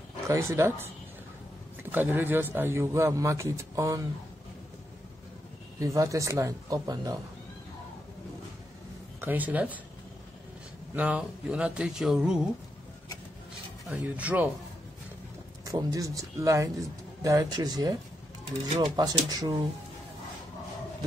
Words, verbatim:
Can you see that? Look at the radius and you go and mark it on the vertex line up and down. Can you see that? Now you now take your rule and you draw from this line, this directories here, you draw passing through